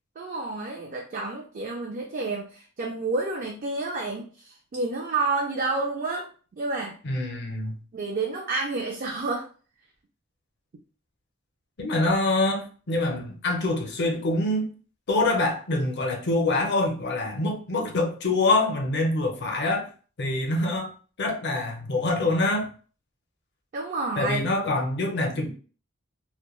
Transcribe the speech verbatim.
Đúng rồi, người ta chọn chị em mình thấy thèm, chấm muối đồ này kia á bạn, nhìn nó ngon gì đâu luôn á, nhưng mà Ừm, nghĩ đến lúc ăn thì lại sợ. nhưng mà nó nhưng mà ăn chua thường xuyên cũng tốt đó bạn, đừng gọi là chua quá thôi, gọi là mức mức độ chua á, mình nên vừa phải á, thì nó rất là bổ ích luôn á, Đúng tại vì rồi, nó còn giúp làm cho